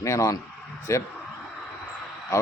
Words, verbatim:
แน่นอนเสร็จ